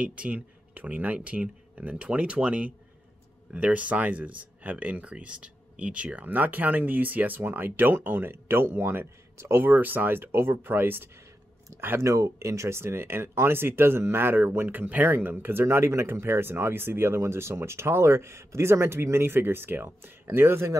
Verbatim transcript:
eighteen, twenty nineteen, and then twenty twenty, their sizes have increased each year. I'm not counting the U C S one. I don't own it, don't want it. It's oversized, overpriced. I have no interest in it. And honestly, it doesn't matter when comparing them because they're not even a comparison. Obviously, the other ones are so much taller, but these are meant to be minifigure scale. And the other thing that